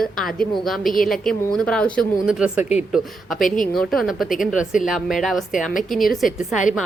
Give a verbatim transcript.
ആദ്യം മൂകാംബികയിലൊക്കെ മൂന്ന് പ്രാവശ്യം മൂന്ന് ഡ്രസ്സൊക്കെ ഇട്ടു. അപ്പോൾ എനിക്ക് ഇങ്ങോട്ട് വന്നപ്പോഴത്തേക്കും ഡ്രസ്സില്ല. അമ്മയുടെ അവസ്ഥ, അമ്മയ്ക്ക് ഇനി ഒരു സെറ്റ് സാരി